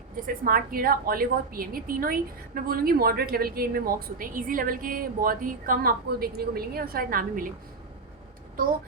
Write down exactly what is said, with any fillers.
जैसे स्मार्ट कीड़ा, ऑलिव और पीएम, ये तीनों ही मैं बोलूँगी मॉडरेट लेवल के इनमें मॉक्स होते हैं। ईजी लेवल के बहुत ही कम आपको देखने को मिलेंगे और शायद ना भी मिले। तो